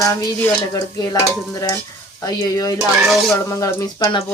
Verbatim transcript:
வீடியோவில் கிடைக்க எல்லாரும் சுந்தரன் ஐயோ எல்லா உறவுகளும் மிஸ் பண்ண